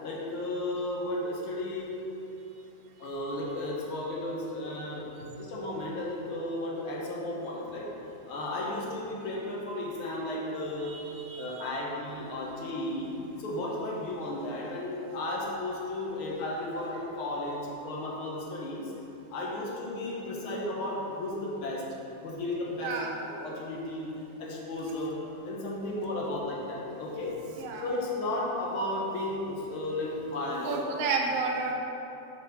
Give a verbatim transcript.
like uh, what to study uh, like uh, it's forget uh, just a moment I think uh, want to add some more points like uh, I used to be prepared for exam like uh, uh, I I T or J E E. So what's my view on that? When I supposed to like I think for in college for my further studies I used to be precise about who's the best, who's giving the best Yeah, opportunity, exposure, and something more about like that. Okay, so yeah. it's not about being uh, like To go to the abroad.